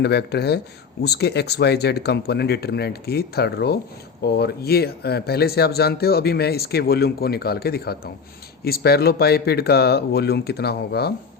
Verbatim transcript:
Vector है उसके x Y Z component determinant की थर्ड रो। और ये पहले से आप जानते हो, अभी मैं इसके वॉल्यूम को निकाल के दिखाता हूँ। इस पैरेललोपाइपेड का वॉल्यूम कितना होगा,